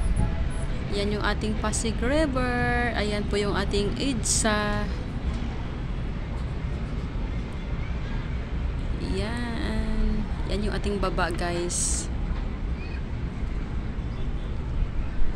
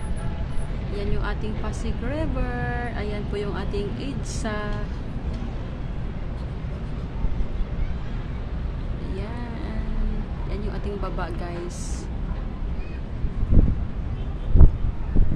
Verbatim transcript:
Yan yung ating Pasig River. Ayan po yung ating EDSA. Yan. Yan yung ating baba, guys.